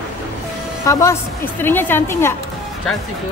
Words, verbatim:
Pak Bos, istrinya cantik nggak? Cantik.